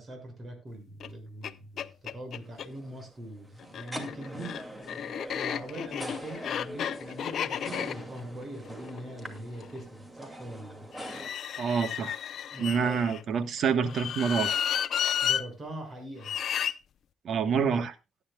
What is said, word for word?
سايبر تراك والتطور بتاع ايلون ماسك ويمكن دي العربيه الكهربائيه تقريبا هي اللي هي تسلا، صح ولا لا؟ اه صح، انا جربت السايبر تراك مره واحده. جربتها حقيقه؟ اه مره واحده.